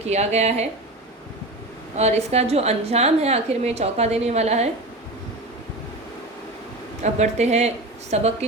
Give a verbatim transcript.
किया गया है और इसका जो अंजाम है आखिर में चौंका देने वाला है। अब बढ़ते हैं सबक की